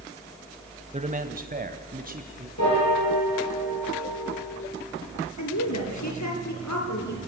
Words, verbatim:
Their demand was fair, and the chief paid for it. And you know, she sends me awfully